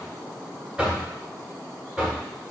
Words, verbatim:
(no speech)